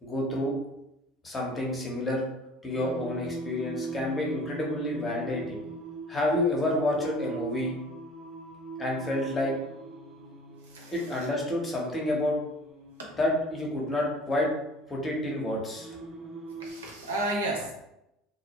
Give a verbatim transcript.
go through something similar to your own experience can be incredibly validating. Have you ever watched a movie and felt like it understood something about that you could not quite put it in words? Uh, yes,